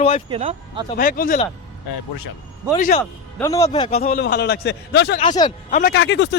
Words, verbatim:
ওয়াইফকে না? আচ্ছা ভাইয়া কোন জেলার? বরিশাল। বরিশাল, ধন্যবাদ ভাইয়া, কথা বলে ভালো লাগছে। দর্শক আসেন আমরা কাকে খুঁজতে